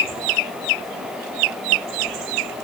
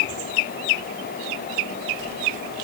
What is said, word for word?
(no speech)